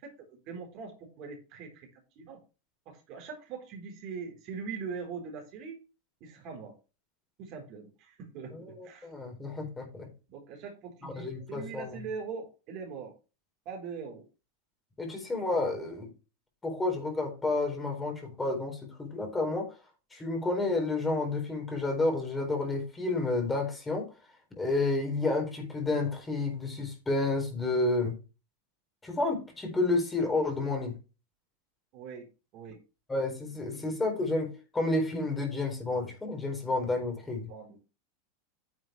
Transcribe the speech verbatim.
En fait, Game of Thrones, pourquoi elle est très très captivante? Parce qu'à chaque fois que tu dis c'est c'est lui le héros de la série, il sera mort. Tout simplement. Donc à chaque fois que tu Ah, j'ai dis une c'est lui là, c'est façon. le héros, il est mort. Pas de héros. Et tu sais, moi, euh, pourquoi je regarde pas, je m'aventure pas dans ces trucs-là, car moi, tu me connais le genre de film que j'adore, j'adore les films d'action, et il y a un petit peu d'intrigue, de suspense, de... Tu vois un petit peu le style Old Money. Oui, oui, Ouais, c'est c'est- oui. c'est ça que j'aime, comme les films de James Bond. Tu connais James Bond, Daniel Craig. Bon,